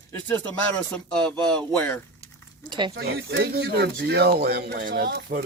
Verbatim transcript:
It's just a matter of some of uh, wear. Okay. So you think you can B L M land?